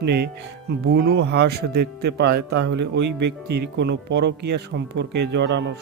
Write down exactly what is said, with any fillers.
স্বপ্নে বুনো হাঁস দেখতে পায় তাহলে ওই ব্যক্তির কোনো পরকীয়া সম্পর্কে জড়ানোর